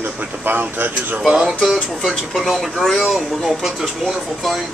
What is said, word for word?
To put the final touches or final what? touch, we're fixing to put it on the grill, and we're going to put this wonderful thing